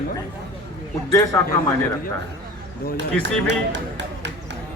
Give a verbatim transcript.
उद्देश्य अपना मायने रखता है। किसी भी